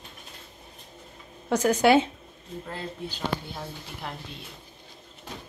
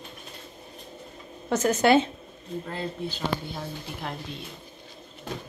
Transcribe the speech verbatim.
What's it say? Be brave, be strong, be happy, be kind, be you.